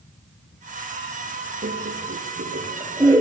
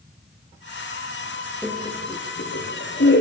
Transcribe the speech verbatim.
(no speech)